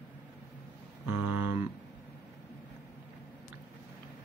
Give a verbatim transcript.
Um,